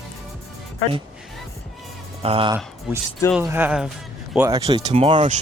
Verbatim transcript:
Uh, we still have, well, actually tomorrow